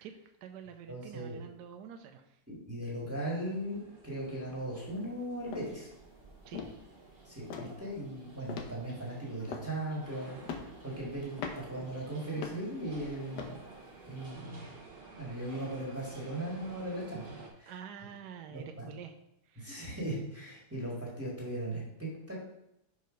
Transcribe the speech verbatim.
Sí, tengo en la Fiorentina, va Entonces, ganando uno cero. y y de local creo que ganó dos uno al Betis. ¿Sí? Sí, ¿viste? Y bueno, también fanático de la Champions, porque el Betis está jugando la Conference League y el. Y, bueno, yo iba por el Barcelona ahora de la Champions. Ah, Los eres par- culé. Sí, y los partidos estuvieron espectaculares.